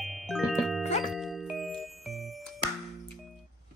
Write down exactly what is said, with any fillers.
(no speech)